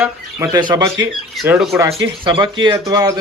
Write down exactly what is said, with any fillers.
ಮತ್ತೆ ಸಬಕ್ಕಿ ಎರಡು ಕೂಡ ಹಾಕಿ, ಸಬಕ್ಕಿ ಅಥವಾ